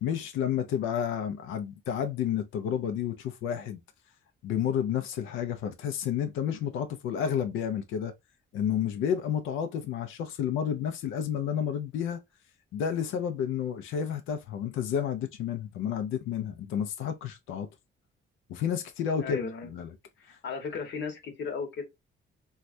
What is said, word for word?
مش لما تبقى عد- تعدي من التجربة دي وتشوف واحد بيمر بنفس الحاجة فبتحس ان انت مش متعاطف، والاغلب بيعمل كده، انه مش بيبقى متعاطف مع الشخص اللي مر بنفس الازمة اللي انا مريت بيها. ده لسبب انه شايفها تافهة، وانت ازاي ما عدتش منها؟ طب ما انا عديت منها، انت ما تستحقش التعاطف. وفي ناس كتير قوي كده، ايوه، خلي أيوة. بالك. على فكرة في ناس كتير قوي كده.